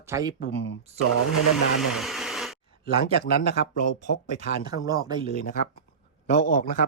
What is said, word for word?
ใช้ปุ่มสองให้นานๆหน่อยหลังจากนั้นนะครับเราพกไปทานข้างนอกได้เลยนะครับเราออกนะครับ